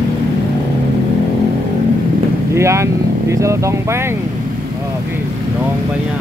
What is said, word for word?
Ian diesel Dongpeng. Oh, oke, Dongpengnya.